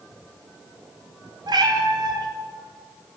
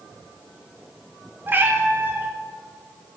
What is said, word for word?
(no speech)